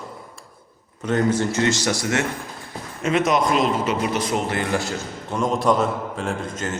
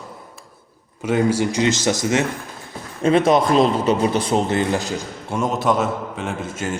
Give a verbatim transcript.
Bu evimizin giriş hissəsidir. Evə daxil olduqda burada solda yerləşir qonaq otağı, belə bir geniş